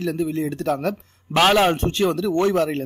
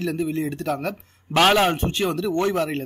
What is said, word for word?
இருந்து வெளியே எடுத்துட்டாங்க. பாலா அண்ட் சுச்சியை வந்துட்டு ஓய்வு அறையில்